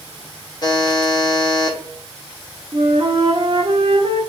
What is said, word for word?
(no speech)